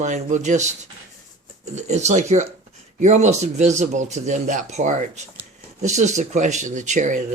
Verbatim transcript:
line will just, it's like you're you're almost invisible to them, that part. This is the question, the chariot.